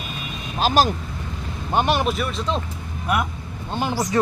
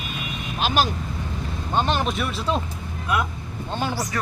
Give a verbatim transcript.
Mamang. Mamang na po George ito. Ha? Mamang na po George.